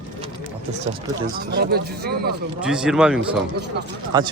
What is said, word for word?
Atası çaştı. yüz yirmi ming so'm. Qancha